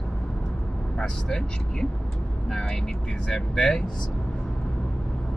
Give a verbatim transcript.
bastante aqui na M T zero dez.